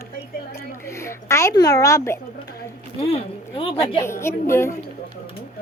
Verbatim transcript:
I'm a rabbit. Mm. Oh, eat this.